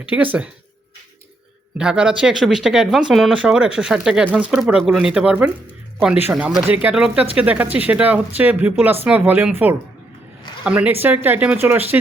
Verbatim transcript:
ঠিক আছে, ঢাকার আছে একশো বিশ টাকা অ্যাডভান্স, অন্যান্য শহর একশো ষাট টাকা অ্যাডভান্স করে প্রোডাক্টগুলো নিতে পারবেন কন্ডিশনে। আমরা যে ক্যাটালগটা আজকে দেখাচ্ছি সেটা হচ্ছে ভিপুল আসমা ভলিউম ফোর। আমরা নেক্সট আরেকটা আইটেমে চলে আসছি